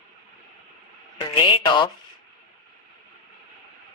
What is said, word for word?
rate of